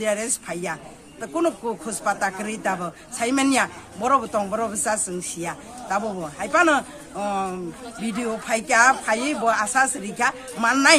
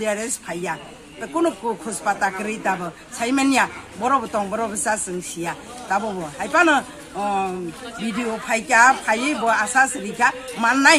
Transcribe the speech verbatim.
Yes, Paya. The Kunuku Kuspata Grita, Simania, Boroboton, Borobasassia, Tabo, Hypano, video Paya, Payebo, Asasrica, Man.